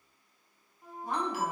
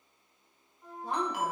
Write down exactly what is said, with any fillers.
Longer.